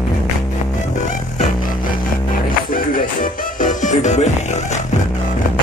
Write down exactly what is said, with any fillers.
Thanks for today. Goodbye.